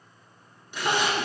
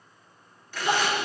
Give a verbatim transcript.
(no speech)